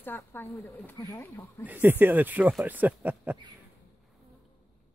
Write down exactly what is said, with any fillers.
Start playing with it with my own eyes. Yeah, that's right.